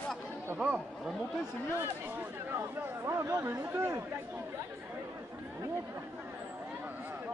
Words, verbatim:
Ça va, on va monter, c'est mieux. Ah non, mais montez.